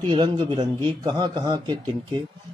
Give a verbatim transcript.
रंग बिरंगी कहाँ कहाँ के तिनके